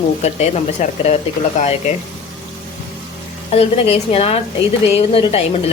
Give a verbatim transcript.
മൂക്കട്ടെ നമ്മുടെ ശർക്കര വരട്ടിക്കുള്ള കായൊക്കെ. അതുപോലെ തന്നെ ഗൈസ് ഞാൻ ആ ഇത് വേവുന്ന ഒരു ടൈം ഉണ്ടല്ലോ